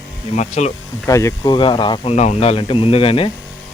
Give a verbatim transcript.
ఈ మచ్చలు ఇంకా ఎక్కువగా రాకుండా ఉండాలంటే ముందుగానే